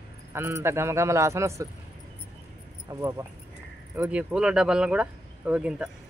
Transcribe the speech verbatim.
అంత గమగమల వాసన వస్తుంది. అబ్బో అబ్బా ఓకే కూలర్ డబ్బాలను కూడా ఓగింత